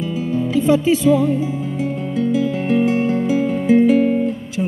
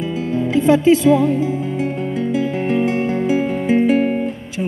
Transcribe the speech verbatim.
i fatti suoi.